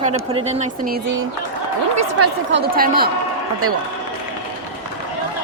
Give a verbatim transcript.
Try to put it in nice and easy. I wouldn't be surprised if they called a timeout, but they won't.